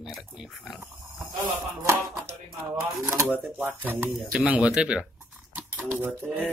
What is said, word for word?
merek Nival. delapan watt atau lima watt. lima watt peladan ya. Cemang watt piro? Cemang watt